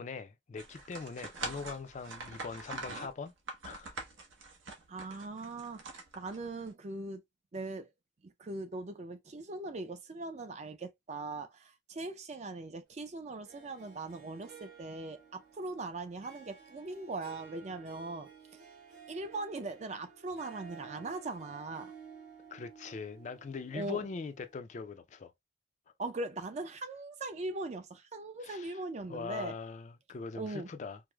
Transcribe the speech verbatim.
때문에 냈기 때문에 번호가 항상 이 번, 삼 번, 사 번? 아 나는 그 내 그 너도 그러면 키순으로 이거 쓰면은 알겠다. 체육 시간에 이제 키순으로 쓰면은 나는 어렸을 때 앞으로 나란히 하는 게 꿈인 거야. 왜냐면 일 번인 애들은 앞으로 나란히를 안 하잖아. 그렇지. 난 근데 어, 일 번이 됐던 기억은 없어. 어 그래 나는 항상 일 번이었어. 항상 일 번이었는데 와, 그거 좀 어, 슬프다.